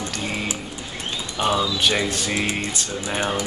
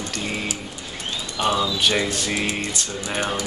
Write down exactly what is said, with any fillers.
D, um, Jay-Z to now